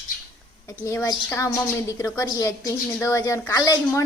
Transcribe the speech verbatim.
એટલે એવા જ કામ મમ્મી દીકરો કરીએ. આજ ભેંસની દવા જવાનું કાલે જ મળે